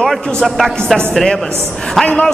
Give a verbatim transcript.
que os ataques das trevas. Aí nós